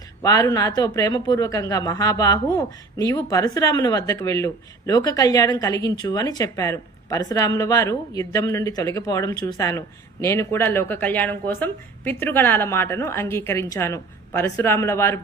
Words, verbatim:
వారు నాతో ప్రేమపూర్వకంగా, మహాబాహు, నీవు పరశురాముని వద్దకు వెళ్ళు, లోక కళ్యాణం కలిగించు అని చెప్పారు. పరశురాముల వారు యుద్ధం నుండి తొలగిపోవడం చూశాను. నేను కూడా లోక కళ్యాణం కోసం పితృగణాల మాటను అంగీకరించాను. పరశురాముల వారు